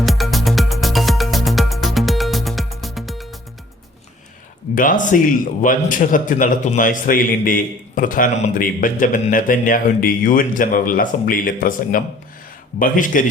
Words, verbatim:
ഗാസയിൽ വംശഹത്യ നടത്തുന്ന ഇസ്രയേലിന്റെ പ്രധാനമന്ത്രി ബെഞ്ചമിൻ നെതന്യാഹുവിന്റെ യു എൻ ജനറൽ അസംബ്ലിയിലെ പ്രസംഗം ബഹിഷ്കരിച്ചു